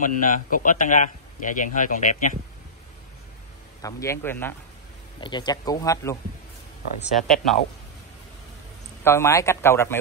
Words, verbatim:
Mình cút ít tăng ra, dạ dàn hơi còn đẹp nha. Tổng dáng của em đó, để cho chắc cú hết luôn. Rồi sẽ test nổ. Coi máy cách cầu rạch mẹo.